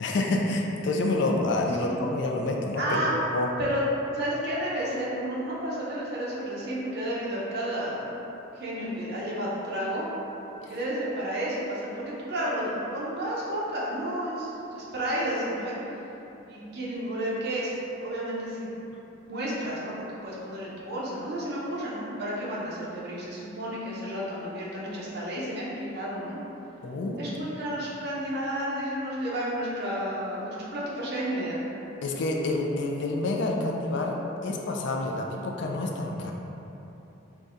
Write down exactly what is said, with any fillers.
Entonces yo me lo, ah, lo pongo y ya lo meto, ¿no? Pero Ah, como, pero ¿sabes qué debe ser? No, no, pues debe ser eso recién, porque debe haber cada genio que ha llevado trago, que debe ser para eso, pasa, porque tú, claro, lo- no, no es coca, no es Sprite, así no ve, y quieren ver qué es. Obviamente si muestras, ¿no? Que puedes poner en tu bolsa, no sé, se me ocurre, ¿no? ¿Para qué van a hacer de abrir? Se supone que hace rato han abierto, han hecho hasta ley, se me ha explicado, ¿no? Es uh, muy caro su carne, déjenos llevar nuestra, nuestro plato paseño ya. es que el, el del Mega al Candy Bar es pasable, la Bicoca no es tan caro.